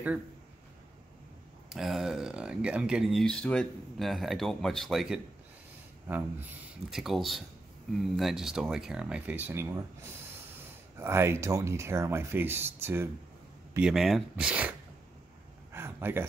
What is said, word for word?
Uh, I'm getting used to it. Uh, I don't much like it. Um, it tickles. I just don't like hair on my face anymore. I don't need hair on my face to be a man. Like, I